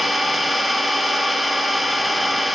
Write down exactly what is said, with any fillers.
(no speech)